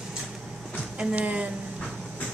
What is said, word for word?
And then